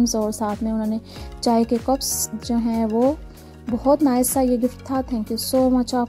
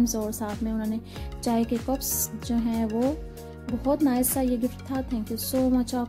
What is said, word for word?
और साथ में उन्होंने चाय के कप्स जो हैं वो बहुत नाइस सा ये गिफ्ट था। थैंक यू सो मच आप